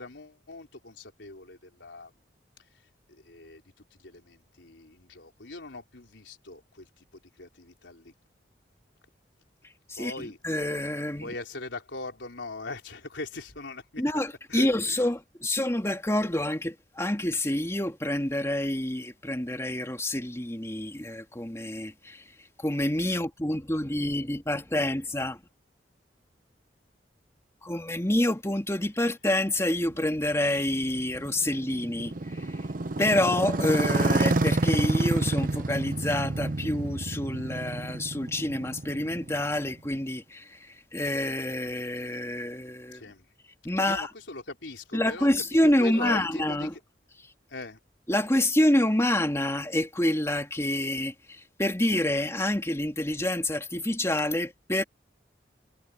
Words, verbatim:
molto consapevole della, eh, di tutti gli elementi in gioco. Io non ho più visto quel tipo di creatività lì. Sì, Poi ehm... puoi essere d'accordo o no? Eh? Cioè, questi sono le mie... No, io so, sono d'accordo anche, anche se io prenderei, prenderei Rossellini eh, come, come mio punto di, di partenza. Come mio punto di partenza io prenderei Rossellini, però eh, è perché io sono focalizzata più sul, sul cinema sperimentale, quindi eh, Sì. No, ma questo lo capisco, la però capisco questione quello è un tipo umana di... Eh, La questione umana è quella che, per dire, anche l'intelligenza artificiale per